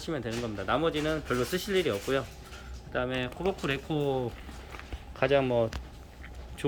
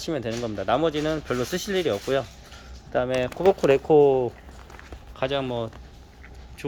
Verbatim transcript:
치면 되는 겁니다. 나머지는 별로 쓰실 일이 없고요. 그 다음에 코보쿨 에코 가장 뭐